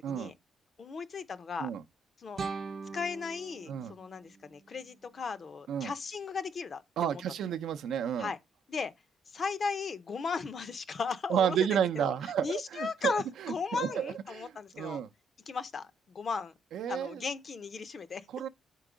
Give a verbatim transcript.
時にうん。思いついたのが、うん。その、使えない、そうん。のなんですかね、クレジットカードをキャッうん。シングができるだってああ、キャッシング思ったんですよ。できますね。うん。はい。で、最大ごまんまでしか下ああ、でろせないんですけど、きないんだ。にしゅうかんごまん？と思ったんですけど、うん。行きました。ごまん、あの、ええ。現金握りしめて。これ